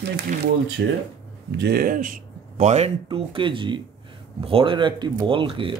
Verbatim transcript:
কি বলছে যে পয়েন্ট টু কেজি ভরের একটি বলকে